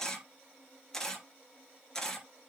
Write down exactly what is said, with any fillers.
(no speech)